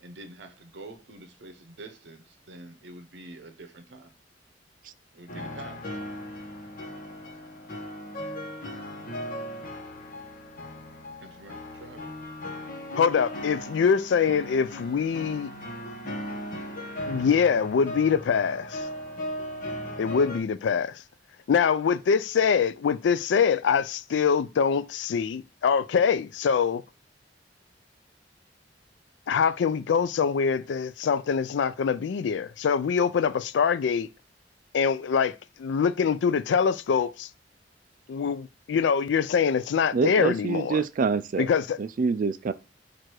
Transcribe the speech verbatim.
and didn't have to go through the space and distance, then it would be a different time. It would be the past. Hold up. If you're saying if we, yeah, it would be the past. It would be the past. Now, with this said, with this said, I still don't see. Okay, so how can we go somewhere that something is not going to be there? So if we open up a Stargate and like looking through the telescopes, we, you know, you're saying it's not let's, there let's anymore. Let's use this concept. Because let's use this concept.